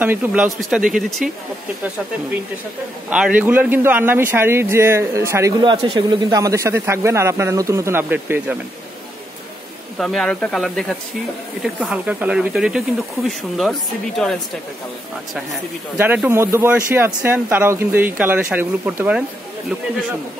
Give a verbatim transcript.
আমি একটু ব্লাউজ পিসটা দেখিয়ে দিচ্ছি প্রত্যেকটার সাথে প্রিন্টের সাথে। আর রেগুলার কিন্তু আন্নামি শাড়ির যে শাড়িগুলো আছে সেগুলো কিন্তু আমাদের সাথে থাকবেন আর আপনারা নতুন নতুন আপডেট পেয়ে যাবেন। তো আমি আরো একটা কালার দেখাচ্ছি, এটা একটু হালকা কালারের ভিতরে, এটা কিন্তু খুবই সুন্দর সিভিট অরেঞ্জ টাইপের কালার। আচ্ছা হ্যাঁ, যারা একটু মধ্যবয়সী আছেন তারাও কিন্তু এই কালারের শাড়িগুলো পরতে পারেন, খুবই সুন্দর।